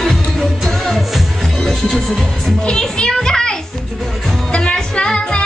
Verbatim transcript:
Can you see him, guys? The marshmallow man.